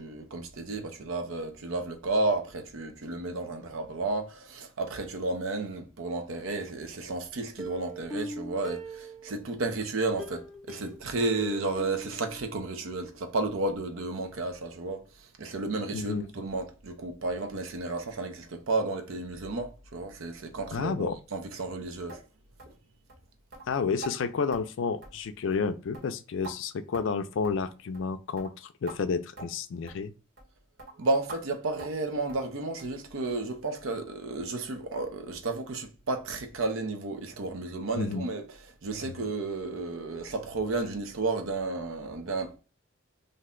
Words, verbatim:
comme je t'ai dit, bah, tu laves, tu laves le corps, après tu, tu le mets dans un drap blanc, après tu l'emmènes pour l'enterrer, et c'est son fils qui doit l'enterrer, tu vois, et c'est tout un rituel en fait. Et c'est très, genre, c'est sacré comme rituel, t'as pas le droit de, de manquer à ça, tu vois. Et c'est le même rituel pour tout le monde. Du coup, par exemple, l'incinération, ça n'existe pas dans les pays musulmans, tu vois, c'est c'est contre Ah leurs bon? convictions religieuses. Ah oui, ce serait quoi dans le fond? Je suis curieux un peu parce que ce serait quoi dans le fond l'argument contre le fait d'être incinéré? Bah en fait, il n'y a pas réellement d'argument, c'est juste que je pense que euh, je suis, euh, je t'avoue que je suis pas très calé niveau histoire musulmane et tout, Mhm. mais je sais que euh, ça provient d'une histoire d'un d'un